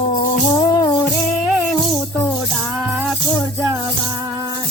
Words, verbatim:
રે હું તો ડાકોર જવા